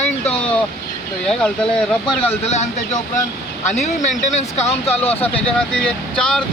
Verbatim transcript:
हे घालतले रबर घालतले आनी तेच्या उपरांत आनीय मेंटेनन्स काम चालू आसा तेच्या खातीर एक चार